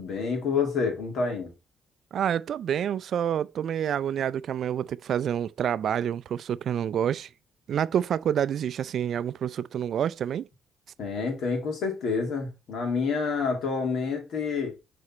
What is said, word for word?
Bem com você, como tá indo? Ah, eu tô bem, eu só tô meio agoniado que amanhã eu vou ter que fazer um trabalho, um professor que eu não gosto. Na tua faculdade existe, assim, algum professor que tu não gosta também? Tem, tem, com certeza. Na minha, atualmente.